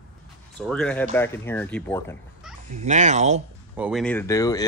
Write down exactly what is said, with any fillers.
So we're gonna head back in here and keep working. Now, what we need to do